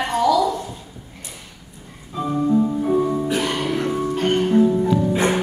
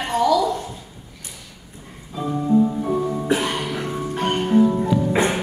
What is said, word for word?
all.